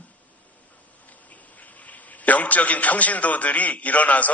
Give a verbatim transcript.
영적인 평신도들이 일어나서